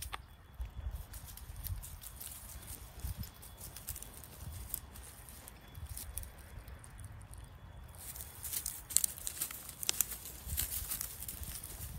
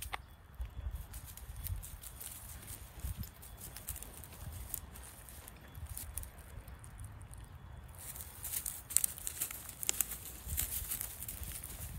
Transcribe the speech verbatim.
(no speech)